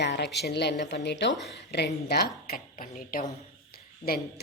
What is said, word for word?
டைரக்ஷனில் என்ன பண்ணிட்டோம், ரெண்டாக கட் பண்ணிட்டோம். தென்